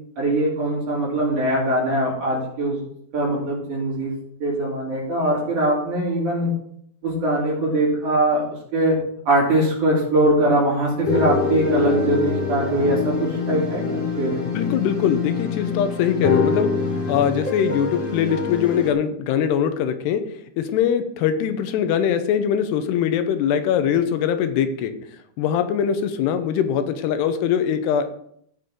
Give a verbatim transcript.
अरे ये कौन-सा मतलब नया गाना है आज के उसका मतलब जेन ज़ी के ज़माने का और फिर आपने इवन उस गाने को देखा, उसके आर्टिस्ट को एक्सप्लोर करा, वहाँ से फिर आपकी एक अलग जर्नी स्टार्ट हुई, ऐसा कुछ टाइप है क्या फिर? बिल्कुल, बिल्कुल। देखिए, ये चीज़ तो आप सही कह रहे हो मतलब अ, जैसे यूट्यूब प्लेलिस्ट में जो मैंने गाने गाने डाउनलोड कर रखे हैं, इसमें थर्टी परसेंट गाने ऐसे हैं जो मैंने सोशल मीडिया पे लाइक अ, रील्स वगैरह पे देख के, वहाँ पे मैंने उसे सुना, मुझे बहुत अच्छा लगा उसका जो एक अ